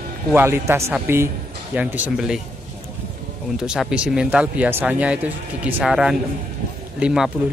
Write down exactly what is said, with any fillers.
kualitas sapi yang disembelih. Untuk sapi simental biasanya itu di kisaran lima puluh